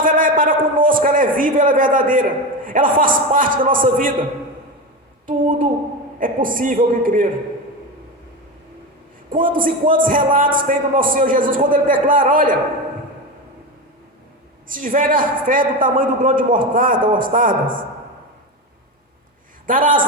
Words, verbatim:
ela é para conosco, ela é viva, ela é verdadeira, ela faz parte da nossa vida. Tudo é possível que crer. Quantos e quantos relatos tem do nosso Senhor Jesus, quando Ele declara, olha, se tiver a fé do tamanho do grão de mostarda, mostardas, darás